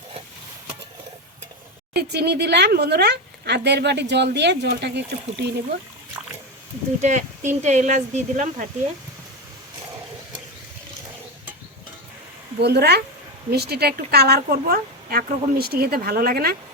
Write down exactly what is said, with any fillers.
চিনি দিলাম বন্ধুরা, আর দেড় বাটি জল দিয়ে জলটাকে একটু ফুটিয়ে নেব। দুইটা তিনটা এলাচ দিয়ে দিলাম ফাটিয়ে। বন্ধুরা মিষ্টিটা একটু কালার করব, একরকম মিষ্টি খেতে ভালো লাগে না।